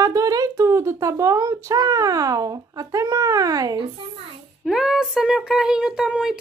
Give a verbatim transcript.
Adorei tudo, tá bom? Tchau. Até mais. Até mais. Nossa, meu carrinho tá muito